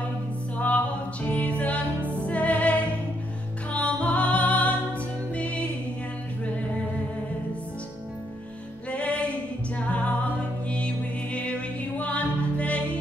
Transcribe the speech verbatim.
Of Jesus say, come unto me and rest. Lay down, ye weary one, lay